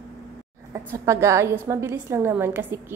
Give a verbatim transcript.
At sa pag-aayos, mabilis lang naman kasi